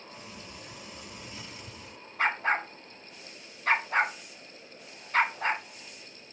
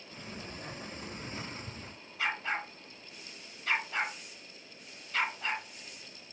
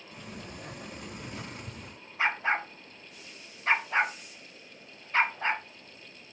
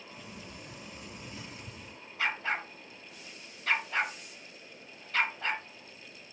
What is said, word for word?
(no speech)